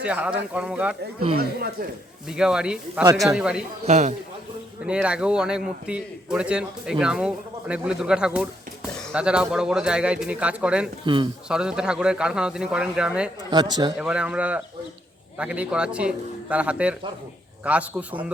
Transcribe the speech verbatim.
হারাধন কর্মকার দিঘা বাড়ি, পাশের গ্রামই বাড়ি। তিনি এর আগেও অনেক মূর্তি করেছেন, এই গ্রামেও অনেকগুলি দুর্গা ঠাকুর, তাছাড়াও বড় বড় জায়গায় তিনি কাজ করেন। সরস্বতী ঠাকুরের কারখানাও তিনি করেন গ্রামে। আচ্ছা, এবারে আমরা তাকে দিয়ে করাচ্ছি। তার হাতের কাজ খুব সুন্দর।